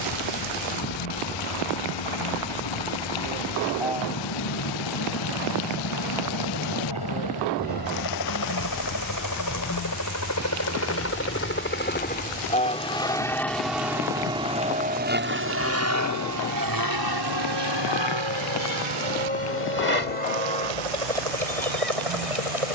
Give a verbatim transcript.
(no speech)